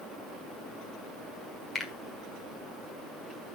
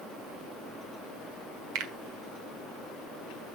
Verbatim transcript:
(no speech)